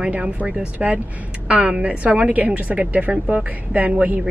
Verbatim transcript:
wind down before he goes to bed. Um, so I wanted to get him just like a different book than what he reads